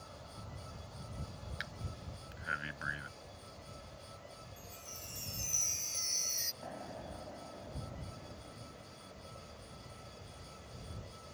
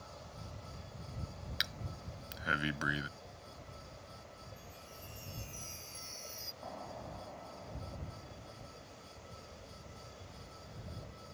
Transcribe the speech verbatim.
Heavy breathing.